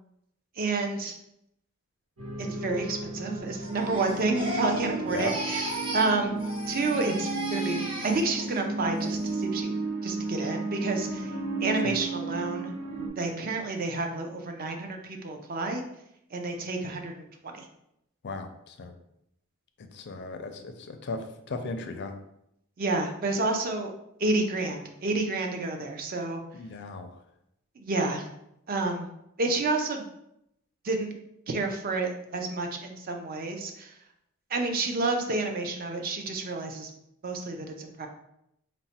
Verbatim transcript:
and it's very expensive. It's number one thing. You probably can't afford it. Um, two, it's going to be, I think she's going to apply just to see if she, just to get in, because animation alone, they apparently they have over nine hundred people apply, and they take one hundred twenty. Wow. So it's, uh, that's, it's a tough, tough entry, huh? Yeah, but it's also eighty grand, eighty grand to go there. So, no. Yeah. Um, and she also didn't care for it as much in some ways. I mean, she loves the animation of it. She just realizes mostly that it's impractical.